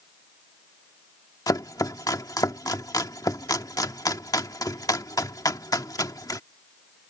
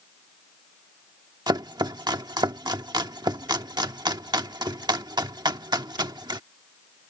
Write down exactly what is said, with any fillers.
(no speech)